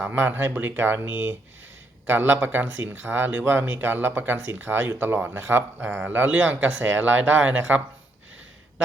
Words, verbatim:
สามารถให้บริการมีการรับประกันสินค้าหรือว่ามีการรับประกันสินค้าอยู่ตลอดนะครับอ่าแล้วเรื่องกระแสรายได้นะครับ